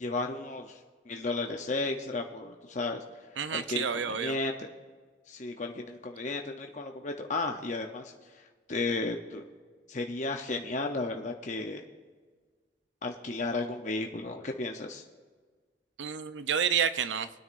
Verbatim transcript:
llevar unos mil dólares extra por, tú sabes, Ujú, cualquier sí, obvio, obvio. inconveniente. Sí, cualquier inconveniente, no ir con lo completo. Ah, y además, te- tú- sería genial, la verdad, que alquilar algún vehículo. ¿Qué piensas? Mm, yo diría que no.